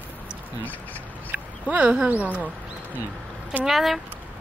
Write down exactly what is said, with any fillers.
嗯，好似香港喎。嗯，陣間咧